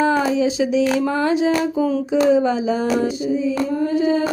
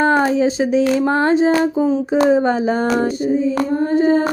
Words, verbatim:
यशदे माझ्या कुंकवाला, यशदे माझ्या